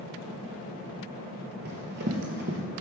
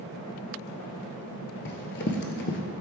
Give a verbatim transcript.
(no speech)